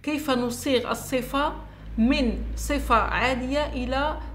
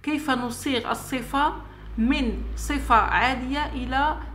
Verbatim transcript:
كيف نصيغ الصفة من صفة عالية إلى